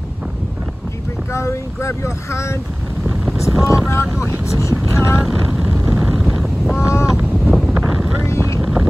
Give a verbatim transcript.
Keep it going, grab your hand as far around your hips as you can. Four, three,